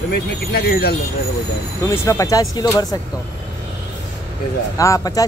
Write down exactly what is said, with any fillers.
तो मैं इसमें कितना केजी डाल सकता हूँ? तुम इसमें पचास किलो भर सकते हो। हाँ पचास